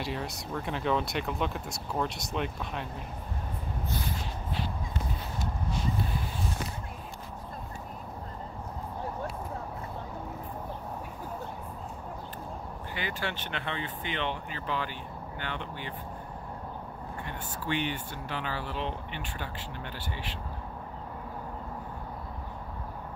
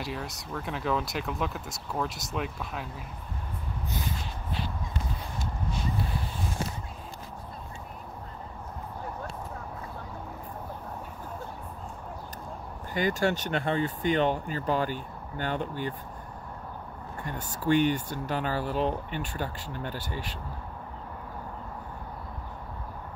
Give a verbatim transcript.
Dears, we're gonna go and take a look at this gorgeous lake behind me. Pay attention to how you feel in your body now that we've kind of squeezed and done our little introduction to meditation.